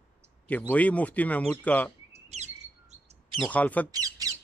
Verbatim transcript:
कि वही मुफ्ती महमूद का मुखालफत